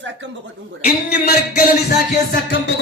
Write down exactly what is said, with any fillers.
inni margala isaa keessa akkam